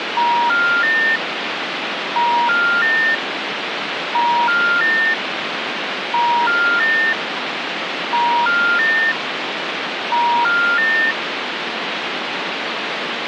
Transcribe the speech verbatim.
(no speech)